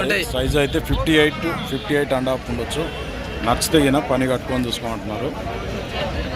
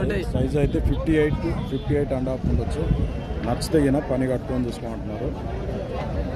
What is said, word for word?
Size అయితే fifty eight fifty eight and half ఉండొచ్చు. నచ్చితే ఈయన పని కట్టుకొని చూసుకోమంటున్నారు.